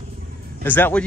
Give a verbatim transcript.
Is that what you